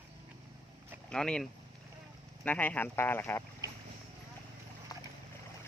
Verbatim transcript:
น้องนินน้าให้อาหารปลาเหรอครับ